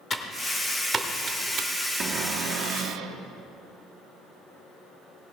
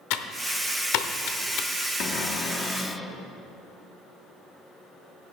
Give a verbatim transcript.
(no speech)